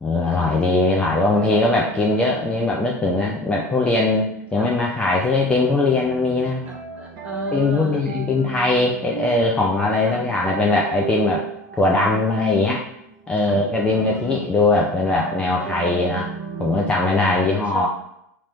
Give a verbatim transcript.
เอออร่อยดีมีหลายรสบางทีก็แบบกินเยอะนี่แบบนึกถึงนะแบบทุเรียนยังไม่มาขายซื้อไอติมทุเรียนมันมีนะไอติมทุเรียนไอติมไทยเออเออของอะไรสักอย่างเนี่ยเป็นแบบไอติมแบบถั่วดำอะไรอย่างเงี้ยเออกระติมกะทิดูแบบเป็นแบบแนวไทยนะผมก็จำไม่ได้ยี่ห้อ